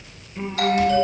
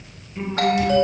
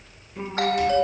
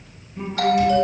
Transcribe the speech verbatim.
(no speech)